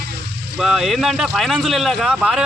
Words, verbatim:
ఏంటంటే ఫైనాన్సులు వెళ్ళాక భార్య